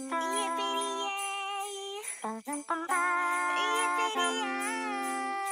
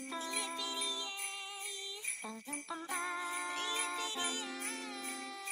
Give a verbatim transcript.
(no speech)